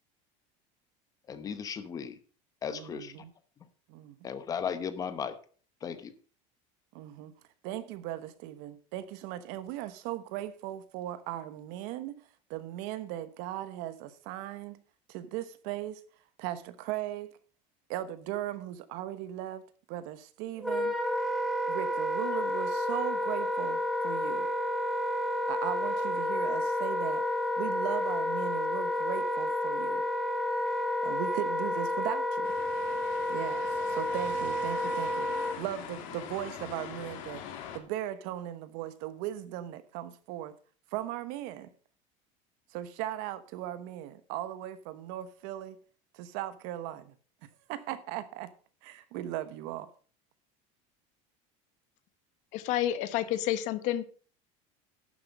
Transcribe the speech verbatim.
and neither should we as Christians. Mm-hmm. And with that, I give my mic. Thank you. Mm-hmm. Thank you, Brother Stephen. Thank you so much. And we are so grateful for our men, the men that God has assigned to this space. Pastor Craig, Elder Durham, who's already left, Brother Stephen, Rick the Ruler. We're so grateful for you. I, I want you to hear us say that. We love our men and we're grateful for you. And we couldn't do this without you. Yes. So thank you, thank you, thank you. Love the, the voice of our men, the, the baritone in the voice, the wisdom that comes forth from our men. So shout out to our men all the way from North Philly to South Carolina. We love you all. If I if I could say something,